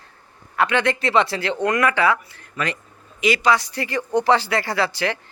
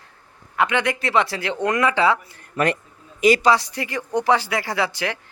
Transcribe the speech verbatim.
আপনারা দেখতে পাচ্ছেন যে ওড়নাটা মানে এই পাশ থেকে ও পাশ দেখা যাচ্ছে,